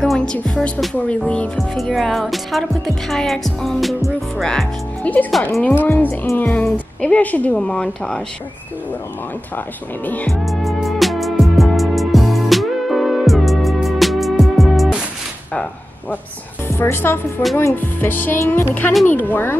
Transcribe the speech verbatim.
Going to first, before we leave, figure out how to put the kayaks on the roof rack. We just got new ones, and maybe I should do a montage. Let's do a little montage, maybe. Oh, whoops. First off, if we're going fishing, we kind of need worms.